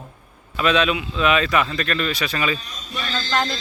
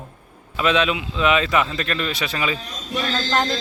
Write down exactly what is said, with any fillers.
അപ്പോൾ ഏതായാലും ഇതാ എന്തൊക്കെയുണ്ട് വിശേഷങ്ങൾ?